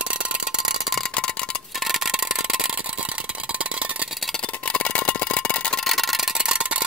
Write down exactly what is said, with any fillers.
(no speech)